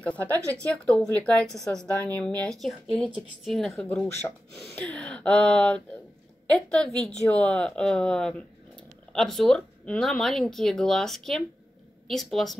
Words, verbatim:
а также тех, кто увлекается созданием мягких или текстильных игрушек. Это видео обзор на маленькие глазки из пластмассы.